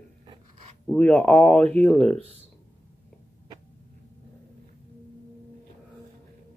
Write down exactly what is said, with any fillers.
We are all healers.